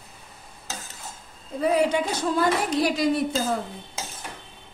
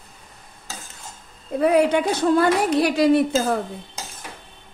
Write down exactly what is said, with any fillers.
এবার এটাকে সমানে ঘেঁটে নিতে হবে।